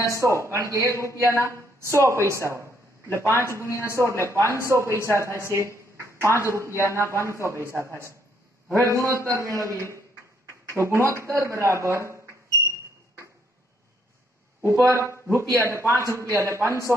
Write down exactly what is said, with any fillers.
સો કારણ કે એક રૂપિયાના સો પૈસા હોય એટલે પાંચ ગુણ્યા સો એટલે પાંચસો પૈસા થશે. પાંચ રૂપિયાના પાંચસો પૈસા થશે. હવે ગુણોત્તર મેળવીએ તો ગુણોત્તર બરાબર ઉપર રૂપિયા એટલે પાંચ રૂપિયા એટલે પાંચસો